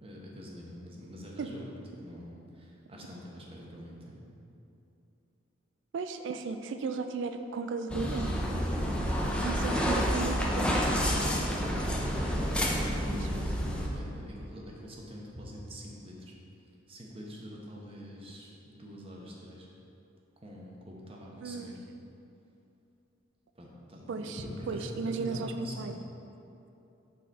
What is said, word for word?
a, a gasolina, mas, mas arranjou muito. Não, acho que não estava à espera por muito. Pois, é assim, se aquilo já estiver com gasolina, não sei se aquilo só tem um depósito de cinco litros. cinco litros dura talvez duas horas, três, com, com o que estava a consumir. Hum. Pronto, tá. Pois, pois, imagina só os pensar.